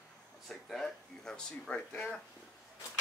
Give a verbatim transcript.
I'll take that. You have a seat right there.